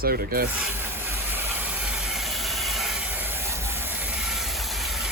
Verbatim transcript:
Out, I guess.